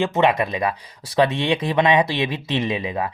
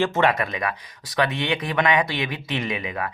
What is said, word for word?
ये पूरा कर लेगा। उसके बाद ये एक ही बनाया है तो ये भी तीन ले लेगा।